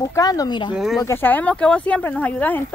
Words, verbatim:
buscando, mira, sí. Porque sabemos que vos siempre nos ayudas en todo.